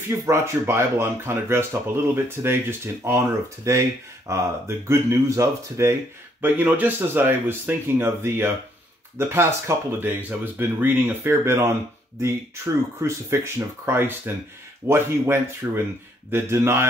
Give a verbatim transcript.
If you've brought your Bible, I'm kind of dressed up a little bit today, just in honor of today, uh, the good news of today. But, you know, just as I was thinking of the uh, the past couple of days, I was been reading a fair bit on the true crucifixion of Christ and what he went through and the denial